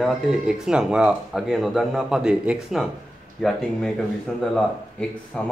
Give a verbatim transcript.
යාතේ x නම් ඔයා අගේ නොදන්නා පදේ x නම් යටින් මේක විසඳලා x